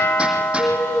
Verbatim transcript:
(no speech)